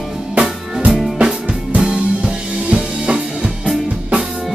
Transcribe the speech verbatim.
(no speech)